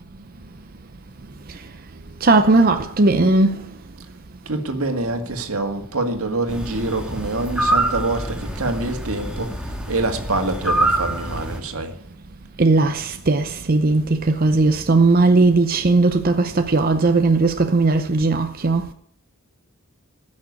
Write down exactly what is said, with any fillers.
Ciao, come va? Tutto bene? Tutto bene anche se ho un po' di dolore in giro come ogni santa volta che cambia il tempo e la spalla torna a farmi male, lo sai. È la stessa identica cosa, io sto maledicendo tutta questa pioggia perché non riesco a camminare sul ginocchio.